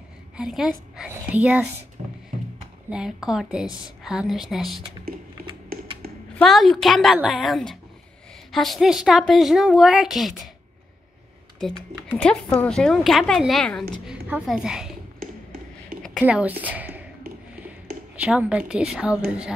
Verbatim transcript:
Hey guys, yes, let's record this Hunter's Nest. Well, you can by land. Als dit stop is not work it. Dit een telefoon zo you can by land. How is it closed? Jump at this hole.